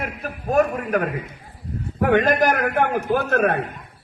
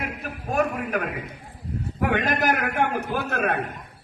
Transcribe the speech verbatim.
போர் புரிந்தவர்கள். இப்ப வெள்ளக்காரர்களுக்கு அவங்க தோன்றுறாங்க.